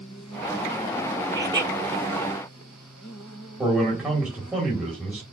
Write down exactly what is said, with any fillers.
For when it comes to funny business,